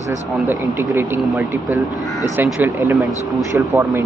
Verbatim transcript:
on the integrating multiple essential elements crucial for maintaining